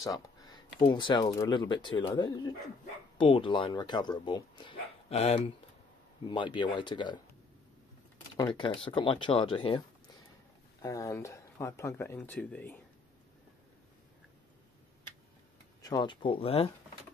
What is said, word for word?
up. If all the cells are a little bit too low, they're borderline recoverable. Um, might be a way to go. Okay, so I've got my charger here, and if I plug that into the charge port there,